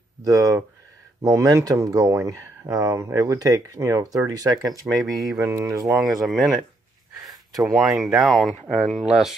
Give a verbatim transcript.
the momentum going. Um, it would take, you know, thirty seconds, maybe even as long as a minute to wind down, unless